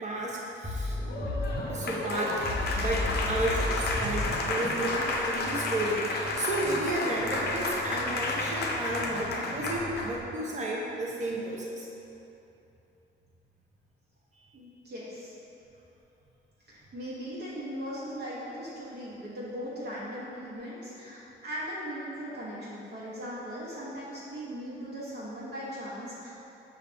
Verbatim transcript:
task so hard, but I spent every story. So together, practice and direction are not opposite but two sides the same process. Yes. Maybe the universe is writing the story with the both random events and a meaningful connection. For example, sometimes we meet to the someone by chance